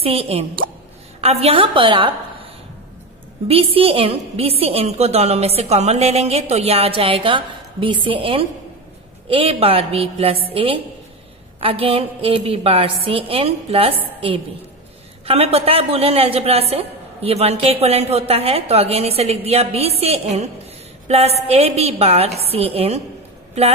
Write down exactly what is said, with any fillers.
C N. अब यहां पर आप B C N B C N को दोनों में से कॉमन ले लेंगे तो यह आ जाएगा B C N A bar B plus A, again A B bar C N plus A B. हमें पता है बूलियन अलजेब्रा से ये वन के इक्विवेलेंट होता है, तो अगेन इसे लिख दिया B C N plus A B bar C N